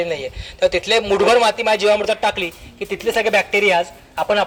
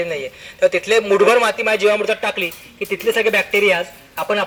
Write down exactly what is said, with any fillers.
नाहीये. तर तिथले मुठभर माती माझ्या जीवामृतात टाकली की तिथले सगळे बॅक्टेरियाज आपण